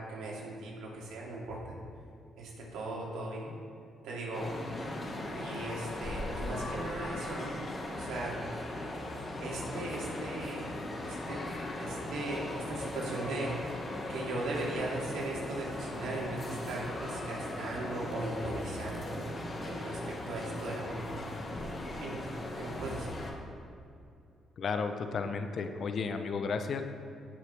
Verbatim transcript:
que me des un tip, lo que sea, no importa. Este, todo, todo bien. Te digo, y este, más que nada eso, o sea, este, este, este, este, esta situación de que yo debería de hacer esto de cocinar en vez de estar desgastando o improvisando respecto a esto de ¿qué puedes decir? Claro, totalmente. Oye, amigo, gracias.